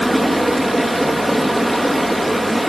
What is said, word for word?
(no speech)